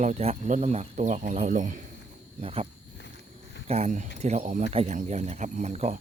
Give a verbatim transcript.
เราจะลดน้ำหนักตัวของเราลงนะครับการที่เราออกกำลังกายอย่างเดียวเนี่ยครับมันก็